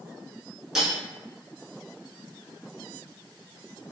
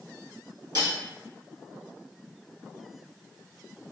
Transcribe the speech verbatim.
(no speech)